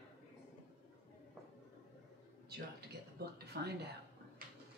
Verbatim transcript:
But you'll have to get the book to find out.